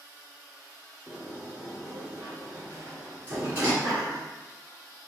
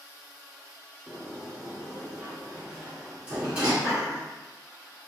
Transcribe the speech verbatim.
(no speech)